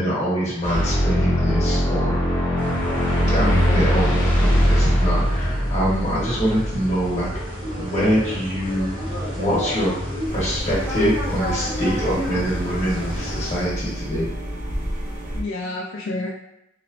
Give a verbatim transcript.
And I always mind spending this or having their own because it's not. Um, I just wanted to know, like, where do you, what's your perspective on the state of men and women in society today? Yeah, for sure.